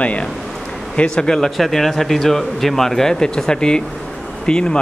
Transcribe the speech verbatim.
नाही आहे. हे सगळं लक्षात येण्यासाठी जो जे मार्ग आहे त्याच्यासाठी तीन मार्ग